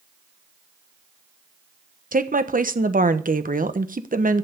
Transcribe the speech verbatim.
Take my place in the barn, Gabriel, and keep the men